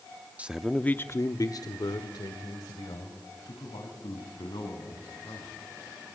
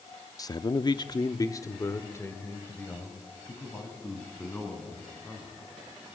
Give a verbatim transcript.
Seven av each clean beast and bird attained most of the ark to provide food for their own and for the family.